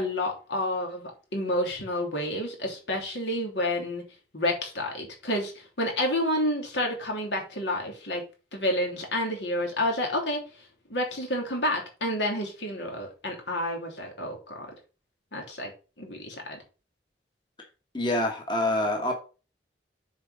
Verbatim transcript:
a lot of emotional waves, especially when Rex died. Because when everyone started coming back to life, like the villains and the heroes, I was like, okay, Rex is gonna come back. And then his funeral, and I was like, oh god, that's like really sad. Yeah, uh,